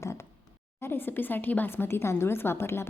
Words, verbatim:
या रेसिपीसाठी बासमती तांदूळच वापरला